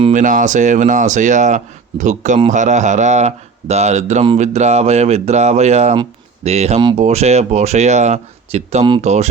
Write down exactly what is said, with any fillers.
వినాశయ వినాశయ దుఃఖం హర హర దారిద్రం విద్రావయ విద్రావయ దేహం పోషయ పోషయ చిత్తం తోషయ